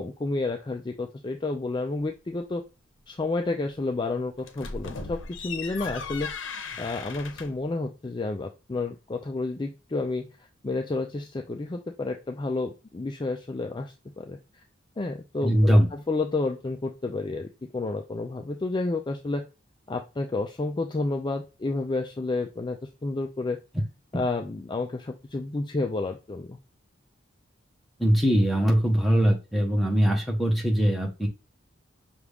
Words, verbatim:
কমিয়ে রাখার যে কথাটা এটাও বললেন এবং ব্যক্তিগত সময়টাকে আসলে বাড়ানোর কথাও বললেন। সবকিছু মিলে না আসলে আ আমার কাছে মনে হচ্ছে যে আব আপনার কথাগুলো যদি একটু আমি মেনে চলার চেষ্টা করি, হতে পারে একটা ভালো বিষয় আসলে আসতে পারে। হ্যাঁ? তো মানে একদম। সাফল্যতা অর্জন করতে পারি আরকি কোন না কোনভাবে। তো যাই হোক আসলে আপনাকে অসংখ্য ধন্যবাদ। এভাবে আসলে মানে এত সুন্দর করে আ আমাকে সবকিছু বুঝিয়ে বলার জন্য। জি, আমার খুব ভালো লাগছে এবং আমি আশা করছি যে আপনি